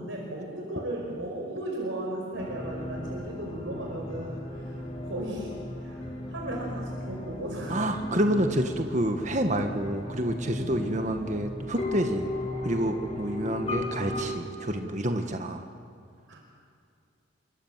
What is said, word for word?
근데 먹는 거를 너무 좋아하는 스타일이라 난 제주도 놀러 가면은 거의 하루에 한 다섯 번 먹어서. 아 그러면은 제주도 그 회 말고 그리고 제주도 유명한 게 흑돼지 그리고 뭐 유명한 게 갈치 조림 뭐 이런 거 있잖아.